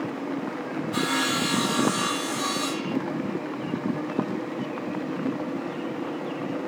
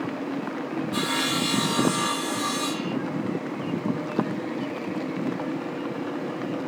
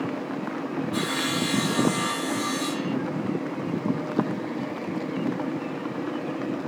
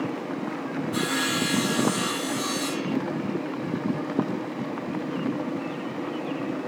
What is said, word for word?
(no speech)